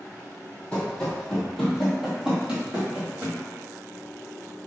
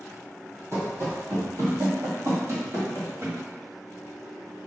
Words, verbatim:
(no speech)